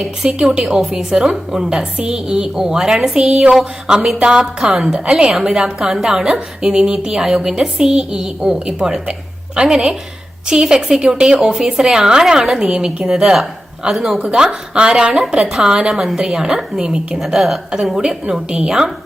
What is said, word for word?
Executive ഓഫീസറും ഉണ്ട്, CEO. ആരാണ് സിഇഒ? അമിതാഭ് കാന്ത് അല്ലെ? അമിതാഭ് കാന്ത് ആണ് നീതി ആയോഗിന്റെ സിഇഒ ഇപ്പോഴത്തെ. അങ്ങനെ ചീഫ് എക്സിക്യൂട്ടീവ് ഓഫീസറെ ആരാണ് നിയമിക്കുന്നത്? അത് നോക്കുക. ആരാണ്? പ്രധാനമന്ത്രിയാണ് നിയമിക്കുന്നത്. അതും കൂടി നോട്ട് ചെയ്യാം.